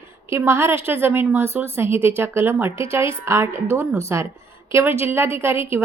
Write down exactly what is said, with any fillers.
की महाराष्ट्र जमीन महसूल संहितेच्या कलम अठ्ठेचाळीस आठ दोन नुसार केवळ जिल्हाधिकारी किंवा